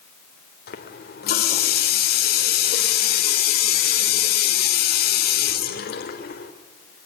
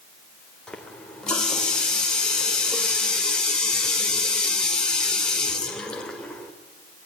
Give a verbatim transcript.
(no speech)